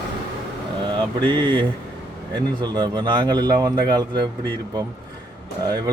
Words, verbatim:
அப்படி என்ன சொல்கிறேன், இப்போ நாங்கள் எல்லாம் வந்த காலத்தில் எப்படி இருப்போம், இவ்வளோ